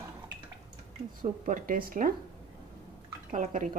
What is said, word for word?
super டேஸ்ட்ல தலைக்கறி